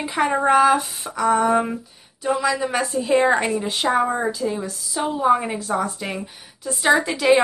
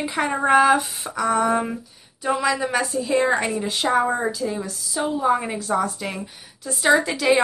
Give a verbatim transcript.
kind of rough. Um, don't mind the messy hair. I need a shower. Today was so long and exhausting. To start the day